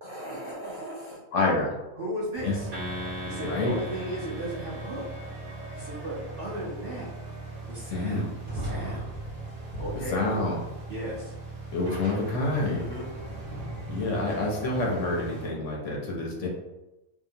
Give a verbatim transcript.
Fire. Who was this? Yes. He said, right. The only thing is, it doesn't have hook. He said, but other than that, the sound, the sound. Okay. The sound. Yes. It was one of a kind. Mm-hmm. Yeah, I, I still haven't heard anything like that to this day.